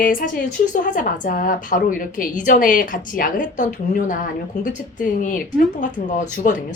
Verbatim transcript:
사실 출소하자마자 바로 이렇게 이전에 같이 약을 했던 동료나 아니면 공급 채팅이 이렇게 휴대폰 같은 거 주거든요.